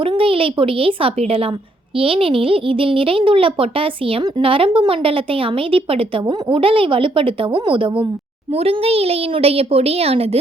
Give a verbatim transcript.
முருங்கை இலை பொடியை சாப்பிடலாம். ஏனெனில் இதில் நிறைந்துள்ள பொட்டாசியம் நரம்பு மண்டலத்தை அமைதிப்படுத்தவும் உடலை வலுப்படுத்தவும் உதவும். முருங்கை இலையினுடைய பொடியானது